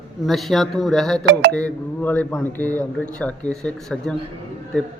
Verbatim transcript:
ਨਸ਼ਿਆਂ ਤੋਂ ਰਹਿਤ ਹੋ ਕੇ ਗੁਰੂ ਵਾਲੇ ਬਣ ਕੇ ਅੰਮ੍ਰਿਤ ਛਕ ਕੇ ਸਿੱਖ ਸੱਜਣ ਤੇ